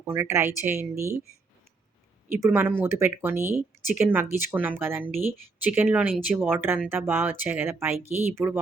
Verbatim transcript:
తప్పకుండా ట్రై చేయండి. ఇప్పుడు మనం మూత పెట్టుకొని చికెన్ మగ్గించుకున్నాం కదండీ, చికెన్లో నుంచి వాటర్ అంతా బాగా వచ్చాయి కదా పైకి. ఇప్పుడు